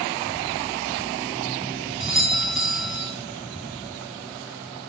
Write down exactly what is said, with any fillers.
(no speech)